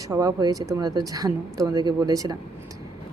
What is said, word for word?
স্বভাব হয়েছে, তোমরা তো জানো, তোমাদেরকে বলেছিলাম।